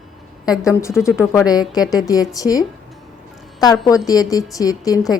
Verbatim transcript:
একদম ছোটো ছোটো করে কেটে দিয়েছি। তারপর দিয়ে দিচ্ছি তিন থেকে